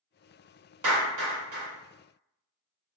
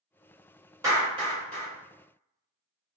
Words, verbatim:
(no speech)